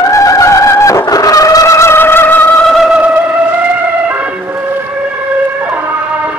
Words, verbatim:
(no speech)